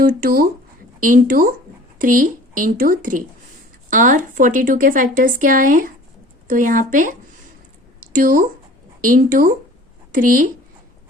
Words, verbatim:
Two into three into three. और forty two के factors क्या आए, तो यहाँ पे टू इंटू थ्री